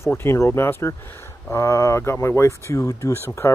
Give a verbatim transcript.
fourteen Roadmaster. Uh, got my wife to do some cover